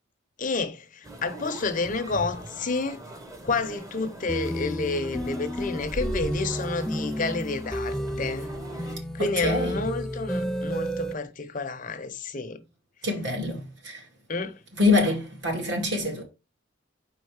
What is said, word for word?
e al posto dei negozi quasi tutte le, le vetrine che vedi sono di gallerie d'arte. Quindi Ok, è molto molto particolare, sì. che bello. Mm. Quindi parli, parli francese tu?